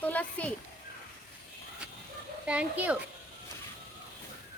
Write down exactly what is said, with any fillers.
Tulasi. Thank you.